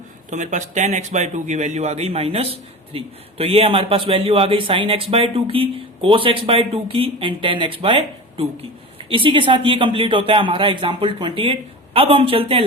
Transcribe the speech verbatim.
तो मेरे पास ten x by two की वैल्यू आ गई माइनस थ्री। तो ये हमारे पास वैल्यू आ गई साइन एक्स बाय टू की, कोस एक्स बाय टू की and ten x by two की। इसी के साथ ये कंप्लीट होता है हमारा एग्जाम्पल ट्वेंटी एट। अब हम चलते हैं